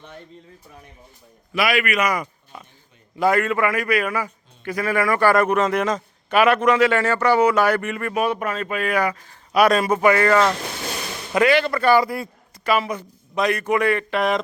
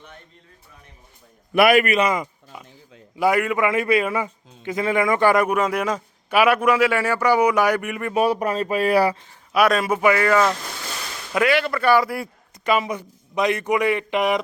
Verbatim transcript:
Live wheel ਵੀ ਪੁਰਾਣੇ ਬਹੁਤ ਪਏ ਆ। ਲਾਈਵ ਵੀਲ ਹਾਂ ਪੁਰਾਣੇ ਵੀ ਪਏ ਆ। ਲਾਈਵ ਵੀਲ ਪੁਰਾਣੇ ਵੀ ਪਏ ਆ ਨਾ। ਕਿਸੇ ਨੇ ਲੈਣਾ ਕਾਰਾ ਗੁਰਾਂ ਦੇ ਨਾ, ਕਾਰਾ ਗੁਰਾਂ ਦੇ ਲੈਣੇ ਆ ਭਰਾਵੋ। ਲਾਈਵ ਵੀਲ ਵੀ ਬਹੁਤ ਪੁਰਾਣੇ ਪਏ ਆ। ਆਹ ਰਿੰਬ ਪਏ ਆ। ਹਰੇਕ ਪ੍ਰਕਾਰ ਦੀ ਕੰਮ ਬਾਈ ਕੋਲੇ ਟਾਇਰ